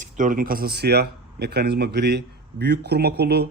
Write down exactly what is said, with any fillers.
dördün kasası siyah, mekanizma gri, büyük kurma kolu,